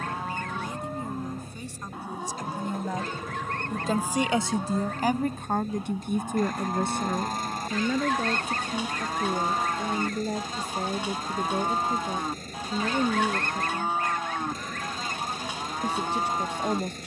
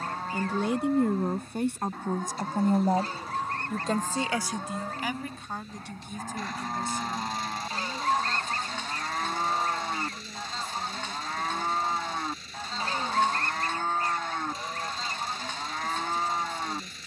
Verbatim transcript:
and lay the mirror face upwards upon your lap. You can see as you deal every card that you give to your adversary. Remember that to change the period, and black decided to the day of her death. She never knew what happened. His teachers almost